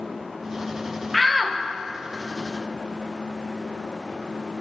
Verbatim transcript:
(no speech)